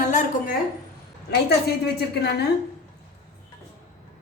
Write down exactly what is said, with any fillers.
நல்லா இருக்குங்க. ரைத்தா சேர்த்து வச்சுருக்கேன் நான்.